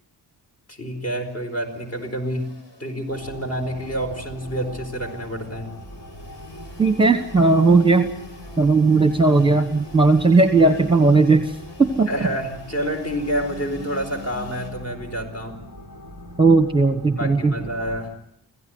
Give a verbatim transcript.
ठीक है, कोई बात नहीं, कभी कभी ट्रिकी क्वेश्चन बनाने के लिए ऑप्शंस भी अच्छे से रखने पड़ते हैं। ठीक है। हाँ, हो गया। अब मूड अच्छा हो गया। मालूम चल गया कि यार कितना नॉलेज है। चलो ठीक है, मुझे भी थोड़ा सा काम है तो मैं भी जाता हूँ। ओके ओके, बाकी थैंक यू। मजा आया।